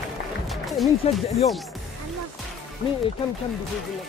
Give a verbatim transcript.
مين فز اليوم؟ مين كم كم بيفوز لك؟